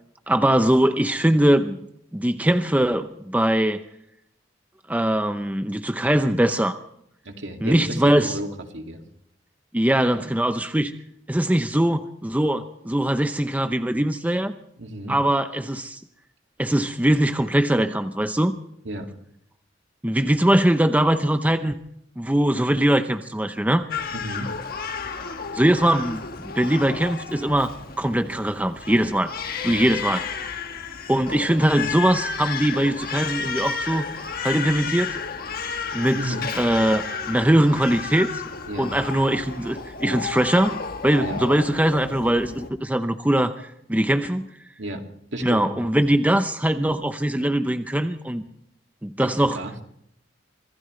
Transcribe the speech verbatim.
Aber so, ich finde die Kämpfe bei ähm, Jujutsu Kaisen besser. Okay, ja, du Nicht, bist weil es, Choreografie, gell? ja, ganz genau, also sprich, es ist nicht so, so, so H sechzehn K wie bei Demon Slayer, Mhm. aber es ist, es ist wesentlich komplexer, der Kampf, weißt du? Ja. Wie, wie zum Beispiel da, da bei Attack on Titan, wo so wird Levi kämpft zum Beispiel, ne? Mhm. So jedes Mal, wenn Levi kämpft, ist immer komplett kranker Kampf. Jedes Mal. Wirklich jedes Mal. Und ich finde halt, sowas haben die bei Jujutsu Kaisen irgendwie auch so halt implementiert. Mit äh, einer höheren Qualität. Ja. Und einfach nur, ich, find- ich finde es fresher. Bei, so bei Jujutsu Kaisen einfach nur, weil es ist, ist einfach nur cooler, wie die kämpfen. Ja, das Genau. stimmt. Und wenn die das halt noch aufs nächste Level bringen können und das noch Ja.